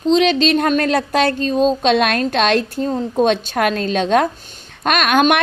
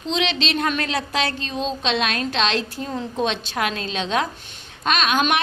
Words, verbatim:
पूरे दिन हमें लगता है कि वो क्लाइंट आई थी, उनको अच्छा नहीं लगा। हाँ, हमारे